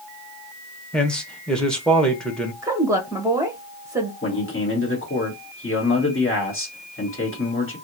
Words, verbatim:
Hence it is folly to den- Come, Gluck, my boy, said... When he came into the court, he unloaded the ass, and taking more